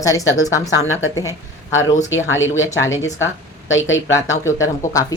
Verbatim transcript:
सारे स्ट्रगल्स का हम सामना करते हैं हर रोज़ के हालेलुया चैलेंजेस का। कई कई प्रार्थनाओं के उत्तर हमको काफ़ी